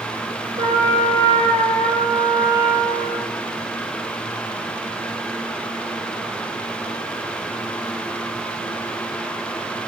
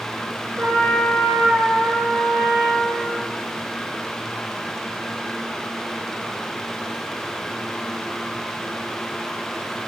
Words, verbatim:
(no speech)